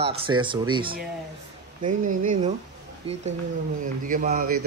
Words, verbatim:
accessories. Yes. Nay, nay, nay, no? Kita nyo naman yan. Hindi ka makakita.